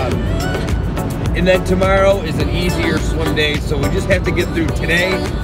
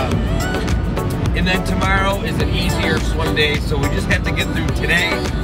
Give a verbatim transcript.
And then tomorrow is an easier swim day, so we just have to get through today